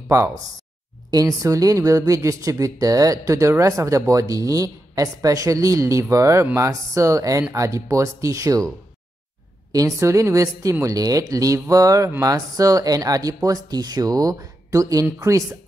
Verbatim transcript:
pulse. Insulin will be distributed to the rest of the body, especially liver, muscle, and adipose tissue. Insulin will stimulate liver, muscle, and adipose tissue to increase